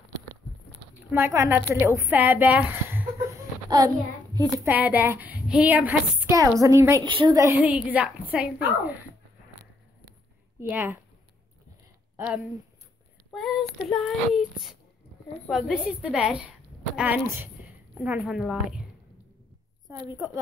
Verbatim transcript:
My granddad's a little fair bear. Um, yeah. He's a fair bear. He um, has scales and he makes sure they're the exact same thing. Oh. Yeah. Um, where's the light? Well, this is the bed, and I'm trying to find the light. So we've got the